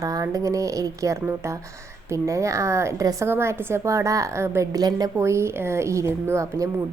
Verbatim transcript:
ആണ്ടിങ്ങനെ ഇരിക്കുകയായിരുന്നു കേട്ടോ. പിന്നെ ഡ്രസ്സൊക്കെ മാറ്റിച്ചപ്പോൾ അവിടെ ബെഡിൽ തന്നെ പോയി ഇരുന്നു. അപ്പം ഞാൻ